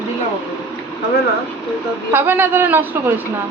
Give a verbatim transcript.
দিলাম হবে না হবে না তাহলে নষ্ট করিস না।